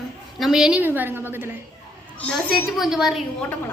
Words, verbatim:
நம்ம எனிமி பாருங்க பக்கத்துல. நான் செத்து போஞ்ச மாதிரி இருக்கு ஓட்ட போலாம்.